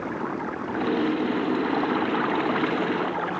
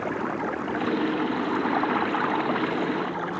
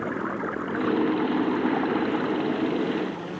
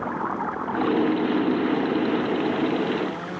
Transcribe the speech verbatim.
(no speech)